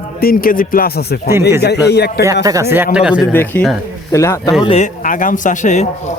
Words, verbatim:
তিন KG plus আছে। তিন কেজি এই একটা গাছ আছে, একটা গাছে দেখি তাহলে আগাম চাষে